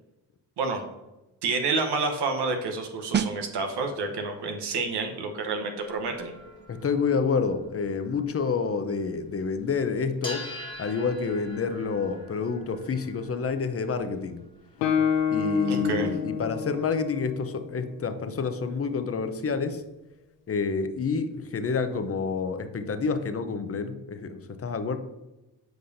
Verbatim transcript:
Bueno, tiene la mala fama de que esos cursos son estafas, ya que no enseñan lo que realmente prometen. Estoy muy de acuerdo. Eh, mucho de, de vender esto, al igual que vender los productos físicos online, es de marketing. Ok. Y, y para hacer marketing estos, son- estas personas son muy controversiales eh, y generan como expectativas que no cumplen. Eh, o sea, ¿estás de acuerdo?